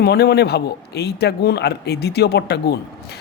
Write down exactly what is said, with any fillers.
মনে মনে ভাবো এইটা গুণ আর এই দ্বিতীয় পদটা গুণ,